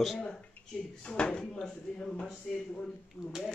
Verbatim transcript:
Şey, kısa var ya, bir maçta bir hem maç seyretti, o mulher.